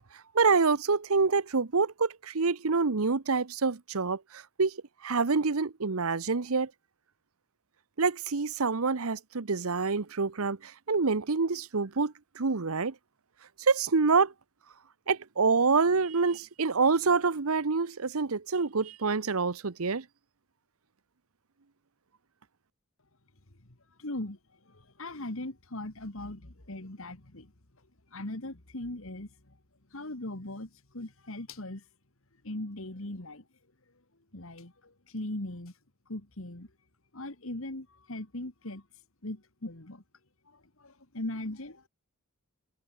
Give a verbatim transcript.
But I also think that robot could create, you know, new types of job we haven't even imagined yet. Like, see, someone has to design, program, and maintain this robot too, right? So it's not at all means in all sort of bad news, isn't it? Some good points are also there. True, I hadn't thought about it that way. Another thing is how robots could help us in daily life, like cleaning, cooking, or even helping kids with homework. Imagine